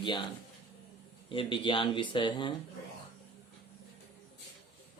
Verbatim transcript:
विज्ञान, ये विज्ञान विषय है।